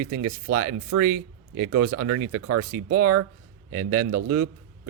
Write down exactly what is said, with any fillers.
Everything is flat and free. It goes underneath the car seat bar, and then the loop